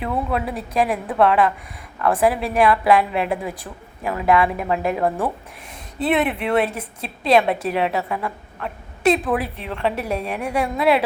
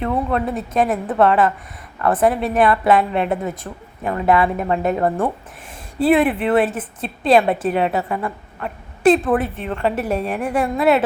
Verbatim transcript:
ടൂവും കൊണ്ട് നിൽക്കാൻ എന്ത് പാടാ. അവസാനം പിന്നെ ആ പ്ലാൻ വേണ്ടെന്ന് വെച്ചു. ഞങ്ങൾ ഡാമിൻ്റെ മണ്ടയിൽ വന്നു. ഈ ഒരു വ്യൂ എനിക്ക് സ്കിപ്പ് ചെയ്യാൻ പറ്റില്ല കേട്ടോ, കാരണം അടിപൊളി വ്യൂ കണ്ടില്ലേ. ഞാനിത് എങ്ങനെ